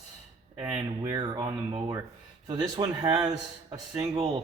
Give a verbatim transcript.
and wear on the mower. So this one has a single